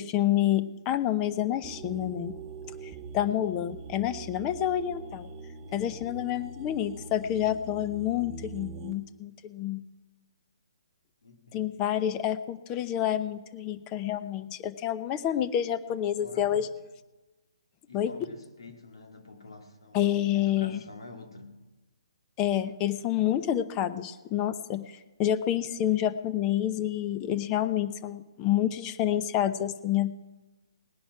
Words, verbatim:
filme... Ah, não, mas é na China, né? Da Mulan. É na China, mas é oriental. Mas a China também é muito bonito, só que o Japão é muito lindo, muito, muito lindo. Tem várias... A cultura de lá é muito rica, realmente. Eu tenho algumas amigas japonesas e Fora elas... e Oi? fora o respeito, né, da população. A É... educação é outra. É, eles são muito educados. Nossa, eu já conheci um japonês e eles realmente são muito diferenciados, assim.